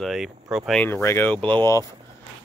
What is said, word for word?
A propane Rego blow-off